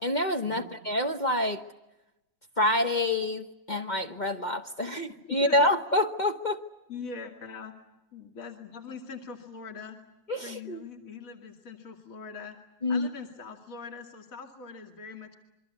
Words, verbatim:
And there was nothing there. It was like Fridays and like Red Lobster, you know? Yeah, that's definitely Central Florida for you. He, he lived in Central Florida. I live in South Florida, so South Florida is very much